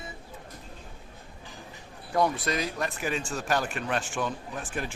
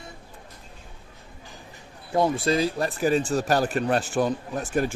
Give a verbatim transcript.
Go on, Sue, let's get into the Pelican restaurant. Let's get a